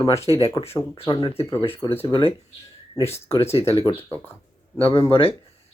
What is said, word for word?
মাসেই রেকর্ড সংখ্যক শরণার্থী প্রবেশ করেছে বলে নিশ্চিত করেছে ইতালি কর্তৃপক্ষ। নভেম্বরে